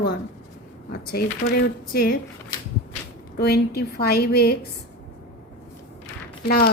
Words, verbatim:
One. আচ্ছা, এরপরে হচ্ছে টোয়েন্টি ফাইভ এক্স প্লাস